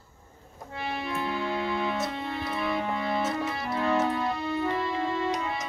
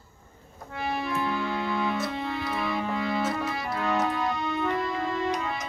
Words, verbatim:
(no speech)